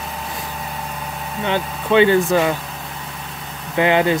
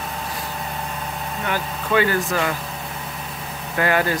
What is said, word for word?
Not quite as uh, bad as